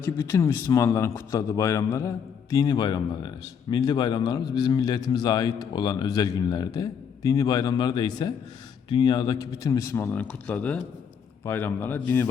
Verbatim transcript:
ki bütün Müslümanların kutladığı bayramlara dini bayramlar denir. Milli bayramlarımız bizim milletimize ait olan özel günlerde, dini bayramlarda ise dünyadaki bütün Müslümanların kutladığı bayramlara dini